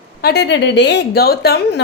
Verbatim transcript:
அடடடே Gautham